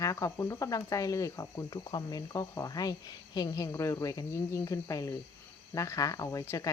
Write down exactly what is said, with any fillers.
ขอบคุณทุกกำลังใจเลยขอบคุณทุกคอมเมนต์ก็ขอให้เฮงเฮงรวยๆกันยิ่งยิ่งขึ้นไปเลยนะคะเอาไว้เจอกัน